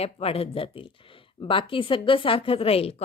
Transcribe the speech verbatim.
Gap वाढत जातील. बाकी सगळं सारखंच राहील.